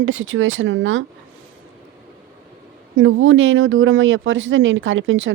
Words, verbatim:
ఎలాంటి సిచ్యువేషన్ ఉన్నా నువ్వు నేను దూరం అయ్యే పరిస్థితి నేను కల్పించను.